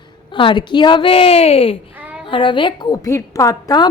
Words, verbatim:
আর কি হবে? আর হবে কফির পাতা